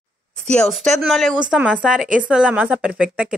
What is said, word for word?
Si a usted no le gusta amasar, esta es la masa perfecta que